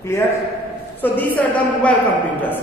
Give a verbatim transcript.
Clear? So these are the mobile computers.